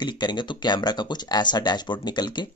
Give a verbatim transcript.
click करेंगे तो camera का कुछ ऐसा डैशबोर्ड निकल के